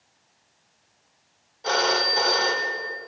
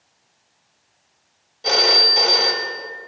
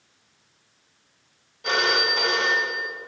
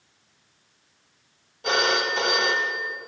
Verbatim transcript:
(no speech)